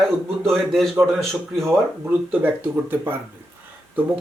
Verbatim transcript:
উদ্বুদ্ধ হয়ে দেশ গঠনে সক্রিয় হওয়ার গুরুত্ব ব্যক্ত করতে পারবে। তো